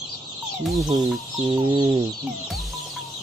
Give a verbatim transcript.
কি হয়েছে?